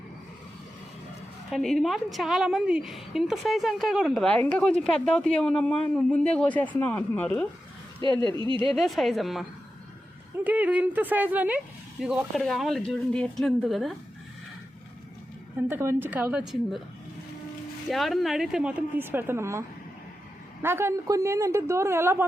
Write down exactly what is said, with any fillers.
కానీ ఇది మాత్రం చాలామంది ఇంత సైజు వంకాయ కూడా ఉంటుందా, ఇంకా కొంచెం పెద్ద అవుతాయి ఏమోనమ్మా, నువ్వు ముందే కోసేస్తున్నావు అంటున్నారు. లేదు లేదు, ఇది ఇదేదే సైజ్ అమ్మా. ఇంకా ఇది ఇంత సైజులోనే ఇది ఒక్కటి కావాలి చూడండి ఎట్లుందో కదా, ఎంత మంచి కలర్ వచ్చిందో. ఎవరన్నా అడిగితే మొత్తం తీసి పెడతానమ్మా. నాకు కొన్ని ఏంటంటే దూరం ఎలా